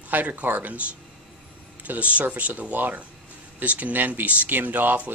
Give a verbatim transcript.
hydrocarbons to the surface of the water. This can then be skimmed off with